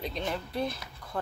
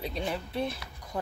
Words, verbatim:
लेकिन ଏବେ